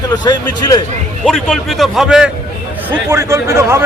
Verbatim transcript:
সেই মিছিলে পরিকল্পিতভাবে সুপরিকল্পিতভাবে